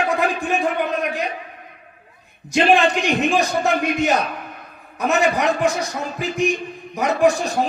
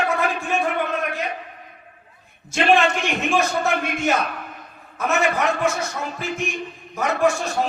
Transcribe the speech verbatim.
কথা আমি তুলে ধরবো আপনাদেরকে। যেমন আজকে যে হিংস্রতা মিডিয়া আমাদের ভারতবর্ষের সম্প্রীতি, ভারতবর্ষ